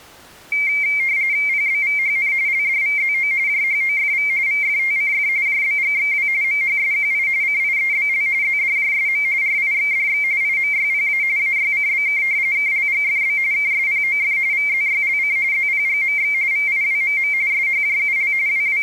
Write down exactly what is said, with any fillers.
(no speech)